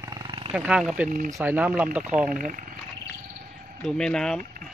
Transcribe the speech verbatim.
ข้างๆก็เป็นสายน้ำลำตะคองนะครับดูแม่น้ำ